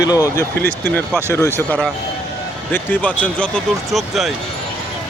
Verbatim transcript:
ছিল যে ফিলিস্তিনের পাশে রয়েছে তারা। দেখতেই পাচ্ছেন যতদূর চোখ যায়